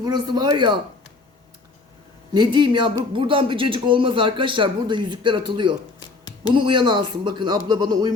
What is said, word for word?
Burası var ya. Ne diyeyim ya, buradan bir cacık olmaz arkadaşlar. Burada yüzükler atılıyor. Bunu uyan alsın. Bakın abla bana uymuyor.